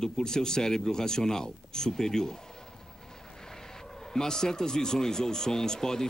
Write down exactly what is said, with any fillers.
por seu cérebro racional superior. Mas certas visões ou sons podem